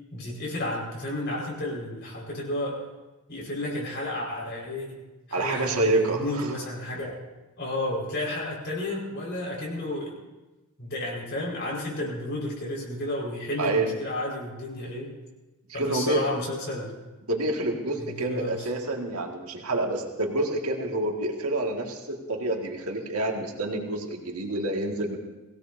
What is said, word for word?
بتتقفل على، انت فاهم ان، عارف انت الحركات اللي هو يقفل لك الحلقه على ايه، على حاجه حاجه شيقه. كوميدي مثلا، حاجه. اه، وتلاقي الحلقه التانيه ولا اكنه ده، يعني فاهم، عارف انت البرود الكاريزما كده، ويحل ايوه، المشكله عادي والدنيا ايه. المشكله فده ان هو الصراحه بي- مسلسل ده بيقفل الجزء كامل جامد أوي. اساسا، يعني مش الحلقه بس، ده الجزء كامل هو بيقفله على نفس الطريقه دي، بيخليك قاعد مستني الجزء الجديد اللي هينزل